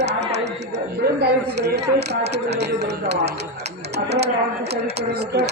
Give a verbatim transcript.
दोन बावीस दोन